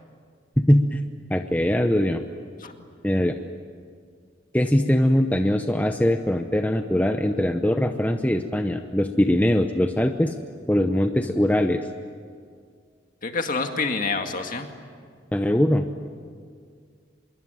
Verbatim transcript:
A que veas, socio. Mira yo. ¿Qué sistema montañoso hace de frontera natural entre Andorra, Francia y España? ¿Los Pirineos, los Alpes o los montes Urales? Creo que son los Pirineos, socio. ¿Estás seguro?